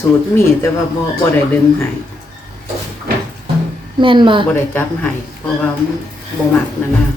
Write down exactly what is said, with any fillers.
สูตรมีแต่ว่าบ่บ่ได้ดึงให้แม่นบ่บ่ได้จับให้เพราะว่าบ่มักนั่นน่ะ